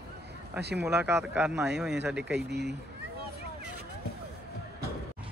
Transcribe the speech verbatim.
ਅਸੀਂ ਮੁਲਾਕਾਤ ਕਰਨ ਆਏ ਹੋਏ ਹਾਂ ਸਾਡੇ ਕੈਦੀ ਦੀ।